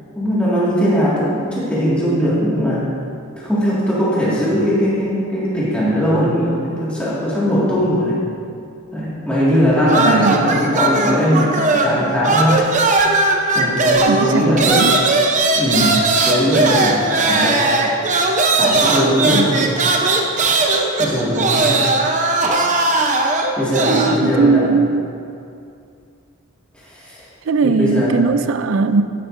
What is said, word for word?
Không biết nó nó như thế nào, tôi cũng chưa thể hình dung được, nhưng mà không thể tôi không thể giữ cái cái cái cái, cái tình cảm lâu hơn nữa, tôi sợ tôi sắp nổ tung rồi đấy. Đấy. Mà hình như là ra lần này có được em tám tám thôi. Thế thì cái nỗi sợ